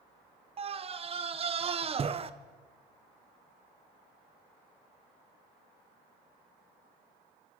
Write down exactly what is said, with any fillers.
(no speech)